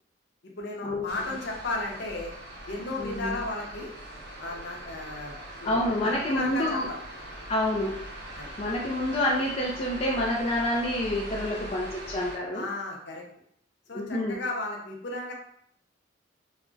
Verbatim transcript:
ఇప్పుడు నేను ఒక పాఠం చెప్పాలంటే ఎన్నో విధాలా వాళ్ళకి అవును మనకి ముందు అవును మనకి ముందు అన్నీ తెలిసుంటే మన జ్ఞానాన్ని ఇతరులకు పంచొచ్చు అంటారు. కరెక్ట్. సో చక్కగా వాళ్ళకి విపులంగా